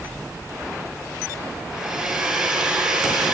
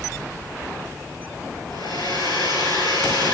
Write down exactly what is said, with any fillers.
(no speech)